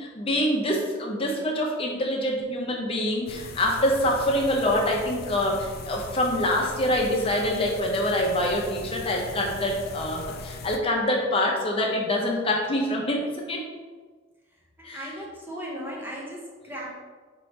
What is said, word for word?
Being this this much of intelligent human being, after suffering a lot, I think uh, uh, from last year I decided, like, whenever I buy a t-shirt, I'll cut that uh, I'll cut that part so that it doesn't cut me from inside. And I got so annoyed. I just grabbed